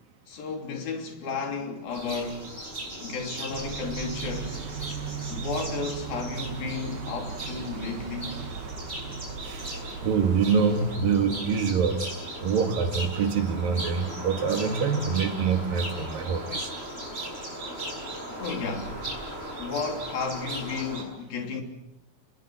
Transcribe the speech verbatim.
So, besides planning our gastronomic adventures, what else have you been up to lately? Oh, you know, the usual. Work has been pretty demanding, but I've been trying to make more time for my hobbies. Oh, yeah. What have you been getting